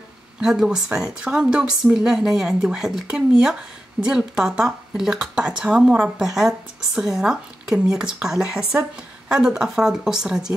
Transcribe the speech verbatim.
هاد الوصفه هذه. فغنبداو بسم الله. هنايا عندي واحد الكميه ديال البطاطا اللي قطعتها مربعات صغيره، الكميه كتبقى على حسب عدد افراد الاسره ديالي.